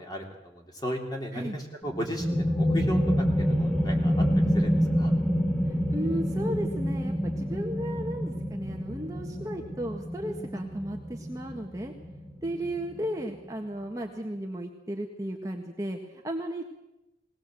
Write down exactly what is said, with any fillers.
あるかと思うんで、そういったね、はい。何かしらこうご自身での目標とかっていうのもなんかあったりするんですか？うーん、そうですね。やっぱ自分がなんですかね、あの、運動しないとストレスが溜まってしまうのでっていう理由で、あの、まあ、ジムにも行ってるっていう感じで、あんまり